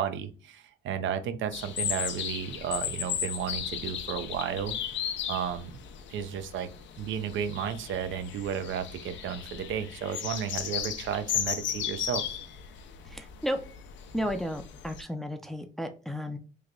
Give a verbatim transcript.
body. And I think that's something that I really, uh, you know, been wanting to do for a while. Um, is just like be in a great mindset and do whatever I have to get done for the day. So I was wondering, have you ever tried to meditate yourself? Nope. No, I don't actually meditate, but um,